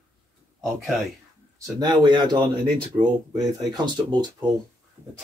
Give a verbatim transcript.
Okay, so now we add on an integral with a constant multiple